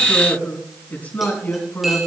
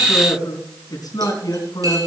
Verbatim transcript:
forever. It's not yet forever.